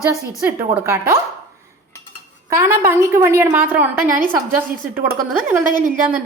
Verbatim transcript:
സബ്ജ seeds ഇട്ട് കൊടുക്കാം കേട്ടോ. കാണാൻ ഭംഗിക്ക് വേണ്ടിയാണ് മാത്രമാണ് കേട്ടോ ഞാൻ ഈ സബ്ജ സീഡ്സ് ഇട്ട് കൊടുക്കുന്നത്. നിങ്ങളുടെ കയ്യിൽ ഇല്ലാന്നുണ്ടെങ്കിൽ